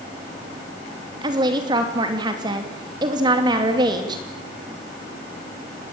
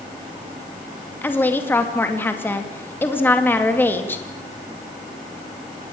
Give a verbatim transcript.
As Lady Throckmorton had said, it was not a matter of age.